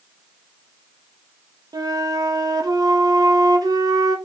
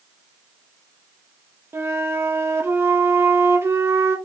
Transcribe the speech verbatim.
(no speech)